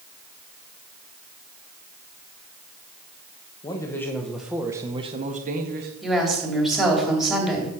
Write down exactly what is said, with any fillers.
One division of La Force in which the most dangerous... You asked them yourself on Sunday.